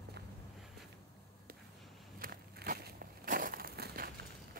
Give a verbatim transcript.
(no speech)